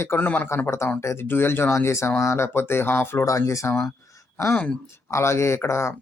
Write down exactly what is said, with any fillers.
ఇక్కడ నుండి మనకు కనపడతా ఉంటాయి. అది డ్యూయల్ జోన్ ఆన్ చేసామా, లేకపోతే హాఫ్ లోడ్ ఆన్ చేసామా, అలాగే ఇక్కడ